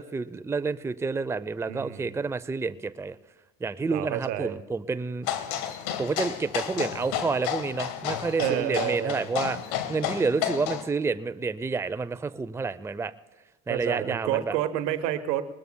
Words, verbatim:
ฟิวเลิกเล่นฟิวเจอร์เลิกแบบนี้แล้วก็โอเคก็ได้มาซื้อเหรียญเก็บแต่อย่างที่รู้กันนะครับผมผมเป็นผมก็จะเก็บแต่พวกเหรียญเอาคอยแล้วพวกนี้เนาะไม่ค่อยได้ซื้อเหรียญเมนเท่าไหร่เพราะว่าเงินที่เหลือรู้สึกว่ามันซื้อเหรียญเหรียญใหญ่ๆแล้วมันไม่ค่อยคุ้มเท่าไหร่เหมือนแบบในระยะยาวมันแบบมันไม่ค่อยโกรธ